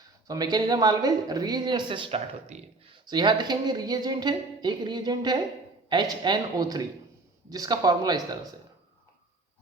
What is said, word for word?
सो mechanism always reagent से start होती है. सो so, यहाँ देखेंगे रिएजेंट है, एक रिएजेंट है एच एन ओ थ्री जिसका फॉर्मूला इस तरह से